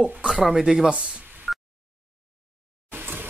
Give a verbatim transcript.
絡めていきます。